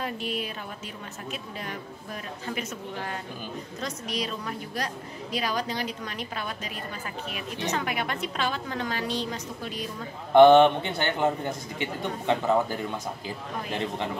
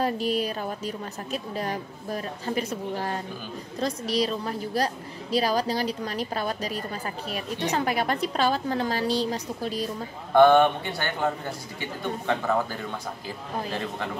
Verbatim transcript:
dirawat di rumah sakit udah ber, hampir sebulan. hmm. Terus di rumah juga dirawat dengan ditemani perawat dari rumah sakit. Itu yeah. sampai kapan sih perawat menemani Mas Tukul di rumah? Uh, mungkin saya klarifikasi sedikit, itu bukan perawat dari rumah sakit, oh, iya. dari bukan rumah